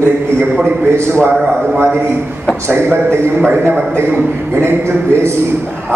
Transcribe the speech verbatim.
எப்படி பேசுவாரோ அது மாதிரி சைவத்தையும் வைணவத்தையும் இணைத்து பேசி